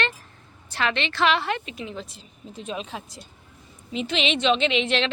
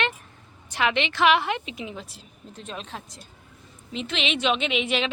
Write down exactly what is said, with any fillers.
ছাদেই খাওয়া হয়, পিকনিক হচ্ছে। মিতু জল খাচ্ছে। মিতু এই জগের এই জায়গাটা